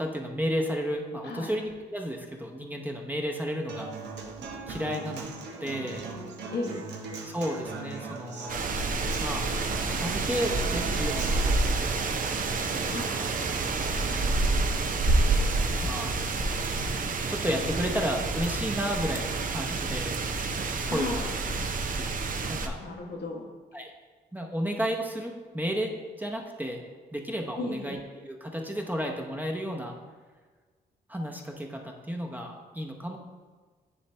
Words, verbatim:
だっていうのは命令される、まあ、お年寄りに限らずですけど、人間っていうのは命令されるのが嫌いなので、そうですね、その、まあ、させてっていうのも、まあ、ちょっとやってくれたら嬉しいなぐらいの感じで、声を、なんか、なるほど。はい、なんかお願いをする、命令じゃなくて、できればお願いっていう形で捉えてもらえるような話しかけ方っていうのがいいのかも